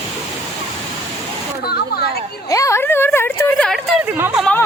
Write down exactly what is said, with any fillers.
ஏ வருது வருது அடுத்து வருது அடுத்து வருது மாமா மாமா